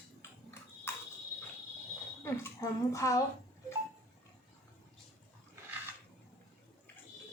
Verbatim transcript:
หอมเขา